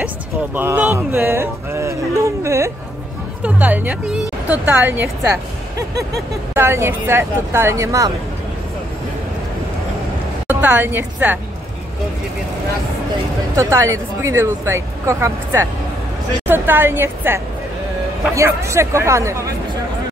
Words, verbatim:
O, no my, no my, totalnie, totalnie chcę, totalnie chcę, totalnie mam, totalnie chcę, totalnie, to jest Brindle Pay, kocham, chcę, totalnie chcę, jest przekochany.